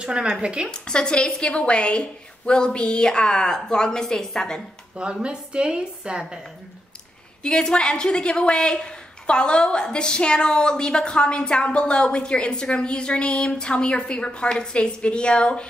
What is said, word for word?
Which one am I picking? So today's giveaway will be uh, Vlogmas Day seven. Vlogmas Day seven. If you guys want to enter the giveaway, follow this channel, leave a comment down below with your Instagram username. Tell me your favorite part of today's video.